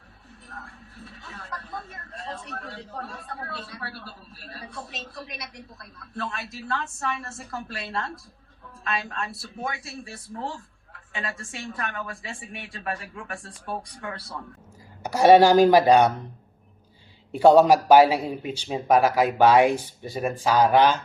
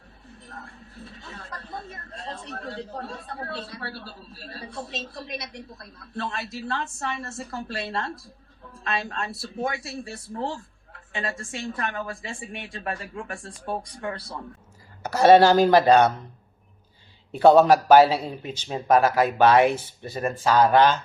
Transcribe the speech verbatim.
But ma'am, you're also included po sa complainant. Complain, complainant din po kayo, ma'am? No, I did not sign as a complainant. I'm, I'm supporting this move, and at the same time, I was designated by the group as a spokesperson. Akala namin, madam, ikaw ang nag-file ng impeachment para kay Vice President Sara.